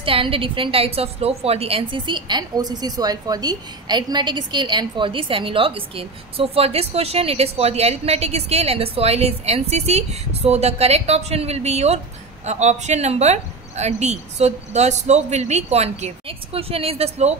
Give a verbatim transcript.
understand the different types of slope for the N C C and O C C soil for the arithmetic scale and for the semi-log scale. So for this question, it is for the arithmetic scale and the soil is N C C. So the correct option will be your uh, option number uh, D. So the slope will be concave. Next question is the slope